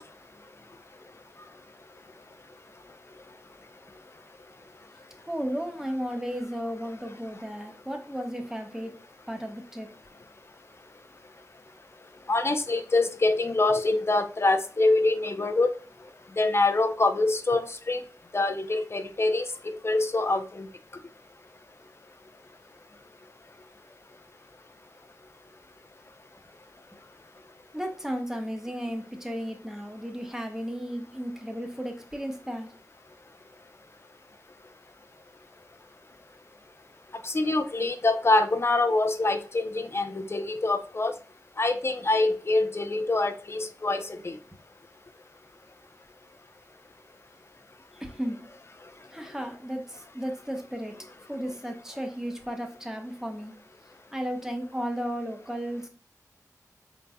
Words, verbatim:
Oh, Rome, I'm always uh, want to go there. What was your favorite part of the trip? Honestly, just getting lost in the Trastevere neighborhood, the narrow cobblestone street, the little territories, it felt so authentic. That sounds amazing. I am picturing it now. Did you have any incredible food experience there? Absolutely, the carbonara was life changing, and the gelato, of course. I think I ate gelato at least twice a day. Haha, that's that's the spirit. Food is such a huge part of travel for me. I love trying all the locals